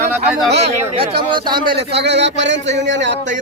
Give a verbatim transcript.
त्याच्यामुळे थांबेल सगळ्या व्यापाऱ्यांचं युनियन आहे आता.